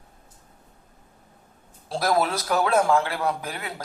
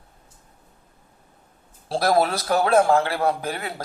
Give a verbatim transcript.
હું કઈ બોલું ખબર પડે માંગડીમાં ફેરવી